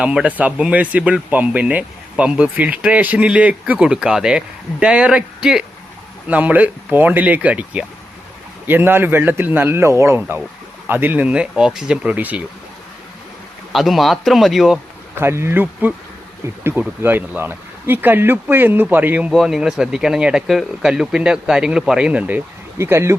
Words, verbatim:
നമ്മുടെ സബ്മേഴ്സിബിൾ പമ്പിന് പമ്പ് ഫിൽട്രേഷനിലേക്ക് കൊടുക്കാതെ ഡയറക്റ്റ് നമ്മൾ പോണ്ടിലേക്ക് അടിക്കുക. എന്നാൽ വെള്ളത്തിൽ നല്ല ഓളം ഉണ്ടാവും, അതിൽ നിന്ന് ഓക്സിജൻ പ്രൊഡ്യൂസ് ചെയ്യും. അതുമാത്രം മതിയോ, കല്ലുപ്പ് ഇട്ട് കൊടുക്കുക എന്നുള്ളതാണ്. ഈ കല്ലുപ്പ് എന്ന് പറയുമ്പോൾ നിങ്ങൾ ശ്രദ്ധിക്കണം, ഇടയ്ക്ക് കല്ലുപ്പിൻ്റെ കാര്യങ്ങൾ പറയുന്നുണ്ട്. ഈ കല്ലുപ്പ്